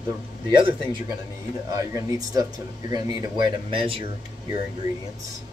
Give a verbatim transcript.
The, the other things you're going to need, uh, you're going to need stuff to, you're going to need a way to measure your ingredients.